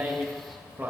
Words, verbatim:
Right.